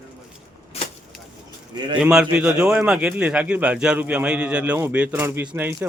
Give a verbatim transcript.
MRP તો જોવો એમાં કેટલી સાકીર હજાર રૂપિયા મારી છે એટલે હું બે ત્રણ પીસ ના છે